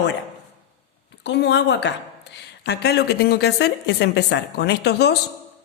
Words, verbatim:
Ahora, ¿cómo hago acá? Acá lo que tengo que hacer es empezar con estos dos